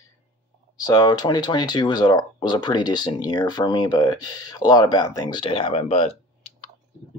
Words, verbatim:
So twenty twenty-two was a, was a pretty decent year for me, but a lot of bad things did happen, but